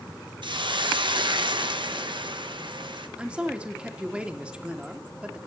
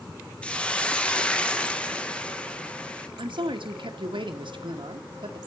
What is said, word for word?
I'm sorry to have kept you waiting, Mister Glenarm, but the